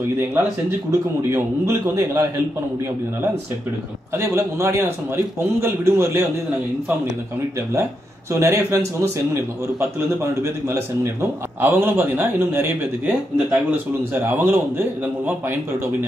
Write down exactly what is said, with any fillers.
இது எங்களால் செஞ்சு கொடுக்க முடியும், உங்களுக்கு வந்து எங்களால் ஹெல்ப் பண்ண முடியும் அப்படின்றனால அந்த ஸ்டெப் எடுக்கிறோம். அதே போல் முன்னாடியே நான் சொன்ன மாதிரி பொங்கல் விடுமுறையிலே வந்து இதை நாங்கள் இன்ஃபார்ம் பண்ணியிருந்தோம் கம்யூனிட்டி டேப்ல. ஸோ நிறைய ஃப்ரெண்ட்ஸ் வந்து சென்ட் பண்ணியிருந்தோம், ஒரு பத்துலேருந்து பன்னெண்டு பேருக்கு மேலே சென்ட் பண்ணியிருந்தோம். அவங்களும் பார்த்தீங்கன்னா இன்னும் நிறைய பேருக்கு இந்த தகவலை சொல்லுங்க சார், அவங்களும் வந்து இதன் மூலமாக பயன்படுத்தும் அப்படின்னு